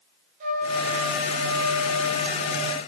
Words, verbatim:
(no speech)